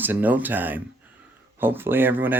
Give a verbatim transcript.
in no time. Hopefully everyone